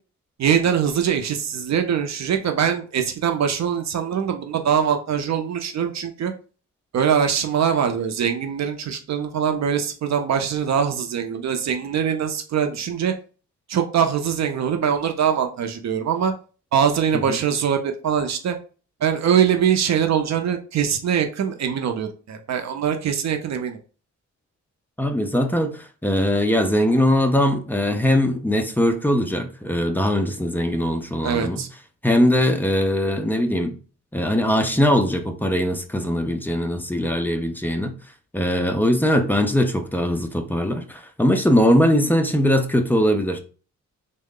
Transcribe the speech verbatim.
yeniden hızlıca eşitsizliğe dönüşecek ve ben eskiden başarılı olan insanların da bunda daha avantajlı olduğunu düşünüyorum. Çünkü böyle araştırmalar vardı. Böyle zenginlerin çocuklarını falan böyle sıfırdan başlayınca daha hızlı zengin oluyor. Ya da zenginlerin yeniden sıfıra düşünce çok daha hızlı zengin oluyor. Ben onları daha avantajlı diyorum ama bazıları Hı yine hı. başarısız olabilir falan işte. Ben öyle bir şeyler olacağını kesine yakın emin oluyorum. Yani ben onlara kesine yakın eminim. Abi zaten e, ya zengin olan adam e, hem network'ü olacak, e, daha öncesinde zengin olmuş olan adamın, Evet. hem de e, ne bileyim, e, hani aşina olacak o parayı nasıl kazanabileceğini, nasıl ilerleyebileceğini. E, o yüzden evet, bence de çok daha hızlı toparlar. Ama işte normal insan için biraz kötü olabilir.